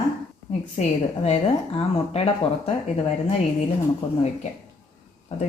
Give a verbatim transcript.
Mix ചെയ്ത്, അതായത് ആ മുട്ടയുടെ പുറത്ത് ഇത് വരുന്ന രീതിയിൽ നമുക്കൊന്ന് വയ്ക്കാം. അത്